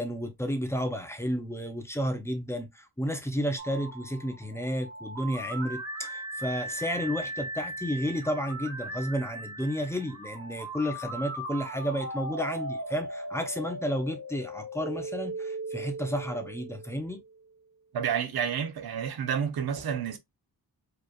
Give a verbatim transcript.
والطريق بتاعه بقى حلو واتشهر جدا، وناس كتيرة اشترت وسكنت هناك والدنيا عمرت. فسعر الوحدة بتاعتي غلي طبعا جدا غصب عن الدنيا، غلي لان كل الخدمات وكل حاجة بقت موجودة عندي، فاهم؟ عكس ما انت لو جبت عقار مثلا في حتة صحراء بعيدة، فاهمني؟ طب يعني يعني ينفع- يعني احنا ده ممكن مثلا